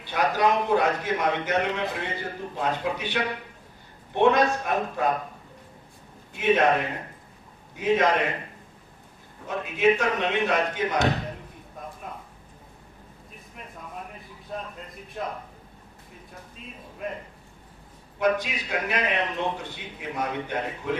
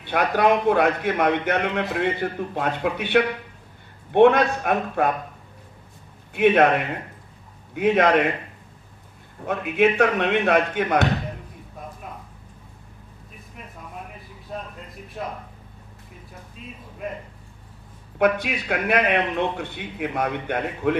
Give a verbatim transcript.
छात्राओं को राजकीय महाविद्यालयों में प्रवेश हेतु पाँच प्रतिशत बोनस अंक प्राप्त किए जा रहे हैं दिए जा रहे हैं और इकहत्तर नवीन राजकीय महाविद्यालयों की स्थापना, जिसमें सामान्य शिक्षा सह शिक्षा के छत्तीस व पच्चीस कन्या एवं नौ कृषि के महाविद्यालय खोले।